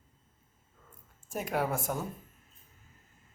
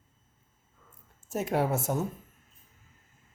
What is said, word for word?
Tekrar basalım.